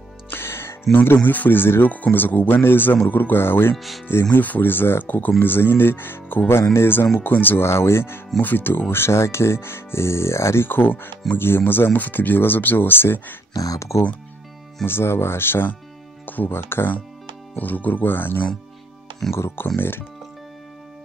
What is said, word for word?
nongere nkwifurize rero gukomeza kugubwa neza mu rugo rwawe, nkwifuriza gukomeza nyine kubana neza n'umukunzi wawe mufite ubushake, ariko mu gihe muzaba mufite ibyo bibazo byose ntabwo muzabasha kubaka urugo rwanyu ngo rukomere.